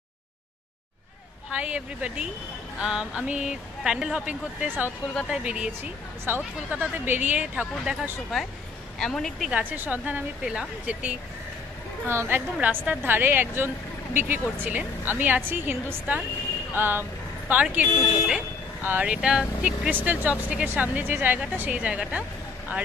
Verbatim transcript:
Hi everybody, আমি pandal hopping করতে south কলকাতায় বেরিয়েছি। সাউথ কলকাতাতে বেরিয়ে ঠাকুর দেখার সময় এমন একটি গাছের সন্ধান আমি পেলাম যেটি একদম রাস্তার ধারে একজন বিক্রি করছিলেন। আমি আছি হিন্দুস্তান পার্কের পুজোতে, আর এটা ঠিক ক্রিস্টাল চপস্টিকের সামনে যে জায়গাটা সেই জায়গাটা।